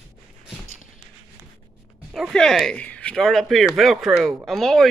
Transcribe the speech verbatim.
Okay, start up here, Velcro. I'm always